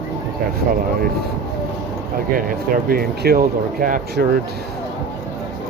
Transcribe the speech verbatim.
That fella, if, again, if they're being killed or captured,